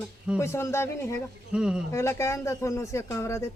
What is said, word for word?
ਕੋਈ ਸੁਣਦਾ ਵੀ ਨਹੀਂ ਹੈਗਾ। ਅਗਲਾ ਕਹਿੰਦਾ ਤੁਹਾਨੂੰ ਅਸੀਂ ਕਮਰਾ ਦੇ